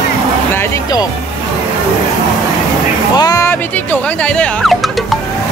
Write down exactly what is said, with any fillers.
ไหนจิ้งจกว้ามีจิ้งจกข้างในด้วยเหรอ